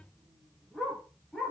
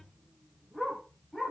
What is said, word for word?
(no speech)